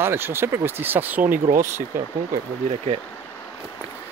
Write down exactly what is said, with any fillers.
Ci sono sempre questi sassoni grossi, comunque vuol dire che